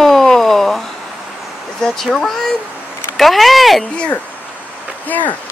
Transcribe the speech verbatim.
Oh. Is that your ride? Go ahead. Here. Here.